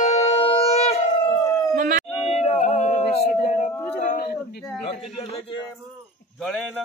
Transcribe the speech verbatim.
Mama.